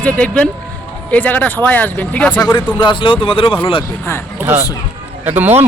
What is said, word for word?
যে দেখবেন এই জায়গাটা সবাই আসবেন, ঠিক আছে? আশা করি তোমরা আসলেও তোমাদেরও ভালো লাগবে। হ্যাঁ অবশ্যই, একদম মন